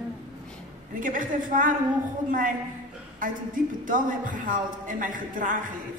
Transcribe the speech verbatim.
En ik heb echt ervaren hoe God mij uit een diepe dal heeft gehaald en mij gedragen heeft.